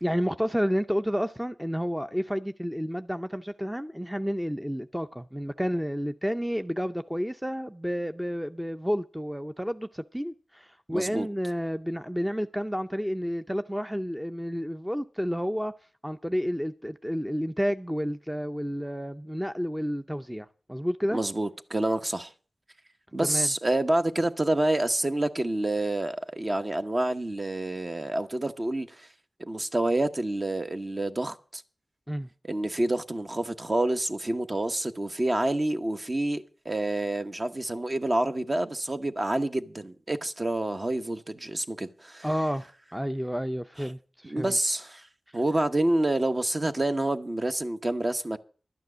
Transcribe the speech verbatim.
يعني مختصر اللي انت قلته ده اصلا، ان هو ايه فايده ال- الماده عامه بشكل عام، ان احنا بننقل الطاقه من مكان للتاني بجوده كويسه، ب- ب- بفولت و- وتردد ثابتين. وان مظبوط. آه، بنع- بنعمل الكلام ده عن طريق ان ثلاث مراحل من الفولت، اللي هو عن طريق ال ال ال الانتاج وال- وال- والنقل والتوزيع. مظبوط كده؟ مظبوط كلامك صح. تمام. بس آه، بعد كده ابتدى بقى يقسم لك ال يعني انواع ال او تقدر تقول مستويات ال- الضغط. مم. ان في ضغط منخفض خالص، وفي متوسط، وفي عالي، وفي آه، مش عارف يسموه ايه بالعربي بقى، بس هو بيبقى عالي جدا، اكسترا هاي فولتج اسمه كده. اه، ايوه ايوه، فهمت فهمت. بس وبعدين لو بصيت هتلاقي ان هو راسم كام رسمة